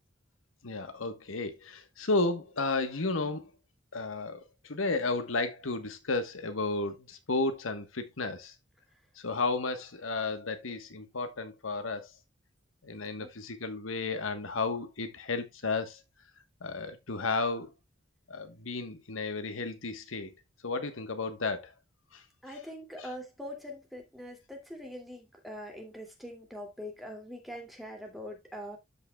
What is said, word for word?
Yeah, okay. So, uh, you know, uh, today I would like to discuss about sports and fitness. So, how much uh, that is important for us in a, in a physical way, and how it helps us uh, to have uh, been in a very healthy state. So, what do you think about that? I think uh, sports and fitness, that's a really uh, interesting topic. Uh, we can share about uh,